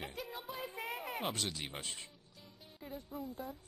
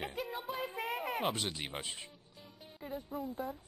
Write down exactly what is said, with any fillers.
Obrzydliwość. ¿Quieres preguntar?